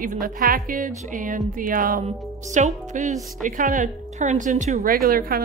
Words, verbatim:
even the package and the um, soap is, it kind of turns into regular kind of